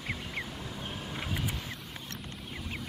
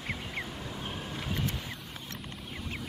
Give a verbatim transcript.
(no speech)